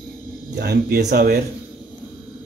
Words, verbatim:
Ya empieza a ver